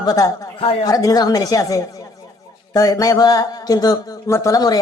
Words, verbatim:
কথা আর দিন যখন মেলেশিয়া আছে তো মাইয়া কিন্তু মোর তোলা মরে